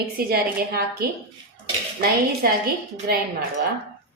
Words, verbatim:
Mixie ಜಾರಿಗೆ ಹಾಕಿ ನೈಸಾಗಿ grind ಮಾಡುವ.